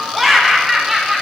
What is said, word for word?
(no speech)